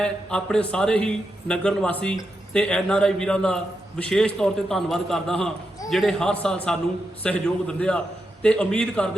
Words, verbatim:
ਆਪਣੇ ਸਾਰੇ ਹੀ ਨਗਰ ਨਿਵਾਸੀ ਤੇ ਐਨ ਆਰ ਆਈ ਵੀਰਾਂ ਦਾ ਵਿਸ਼ੇਸ਼ ਤੌਰ ਤੇ ਧੰਨਵਾਦ ਕਰਦਾ ਹਾਂ ਜਿਹੜੇ ਹਰ ਸਾਲ ਸਾਨੂੰ ਸਹਿਯੋਗ ਦਿੰਦੇ ਆ ਤੇ ਉਮੀਦ ਕਰਦੇ